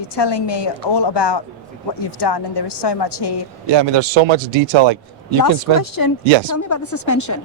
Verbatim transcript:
You're telling me all about what you've done, and there is so much here. Yeah, I mean, there's so much detail. Like you Last can spend. Last question. Yes. Tell me about the suspension.